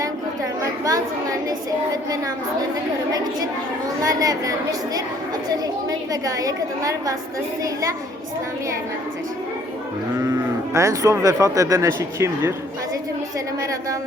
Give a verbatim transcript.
kurtarmak, bazılarının ise iffet ve namuslarını korumak için onlarla evlenmiştir. Otur hikmet ve gaye kadınlar vasıtasıyla İslam'ı yaymaktır. Hmm. En son vefat eden eşi kimdir? Hazreti Ümmü Seleme radıyallahu